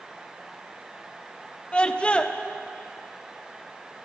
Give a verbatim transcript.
Merci.